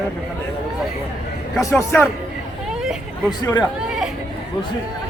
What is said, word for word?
Kasih Oscar. Bersih dia. Bersih.